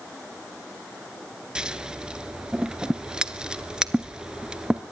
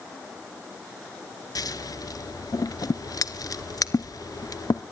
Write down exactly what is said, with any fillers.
(no speech)